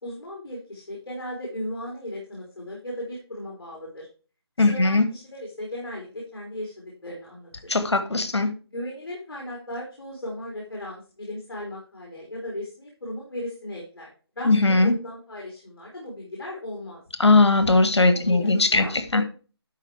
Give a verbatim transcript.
Uzman bir kişi genelde ünvanı ile tanıtılır ya da bir kuruma bağlıdır. Hı Sıradan hı. kişiler ise genellikle kendi yaşadıklarını anlatır. Çok haklısın. Güvenilir kaynaklar çoğu zaman referans, bilimsel makale ya da resmi kurumun verisini ekler. Hı Rastgele hı. yapılan paylaşımlarda bu bilgiler olmaz. A! Doğru söyledin, Bu ilginç yanıtlar gerçekten.